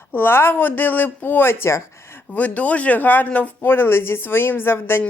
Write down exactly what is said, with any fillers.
лагодили потяг. Ви дуже гарно впоралися зі своїм завданням.